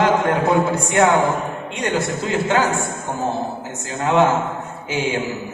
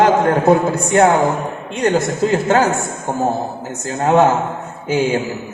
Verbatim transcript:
del alcohol preciado y de los estudios trans, como mencionaba eh,